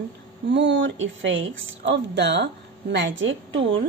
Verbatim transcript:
more effects of the magic tool